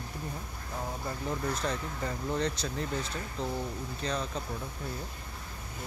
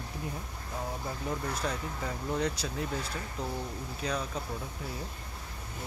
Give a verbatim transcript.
Company है, Bangalore based है, I think Bangalore या चेन्नई बेस्ड है, तो उनके यहाँ का प्रोडक्ट है ये।